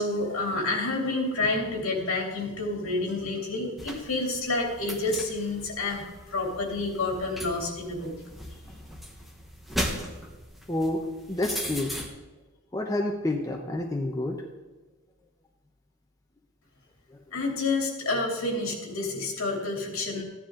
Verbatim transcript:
So, uh, I have been trying to get back into reading lately. It feels like ages since I've properly gotten lost in a book. Oh, that's great. What have you picked up? Anything good? I just uh, finished this historical fiction